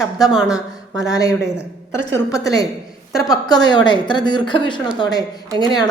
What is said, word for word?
ശബ്ദമാണ് മലാലയുടേത്. ഇത്ര ചെറുപ്പത്തിലെ, ഇത്ര പക്വതയോടെ, ഇത്ര ദീർഘവീക്ഷണത്തോടെ എങ്ങനെയാണ്